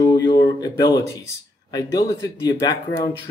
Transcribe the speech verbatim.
your abilities. I deleted the background